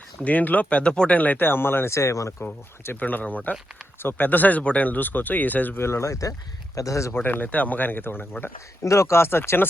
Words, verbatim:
దీంట్లో పెద్ద పొటైన్లు అయితే అమ్మాలనేసే మనకు చెప్పిన్నారు అనమాట. సో పెద్ద సైజు పొటైన్లు చూసుకోవచ్చు. ఈ సైజు బిల్లలో అయితే పెద్ద సైజు పొటైన్లు అయితే అమ్మకానికి అయితే ఉన్నాయి అనమాట. ఇందులో కాస్త చిన్న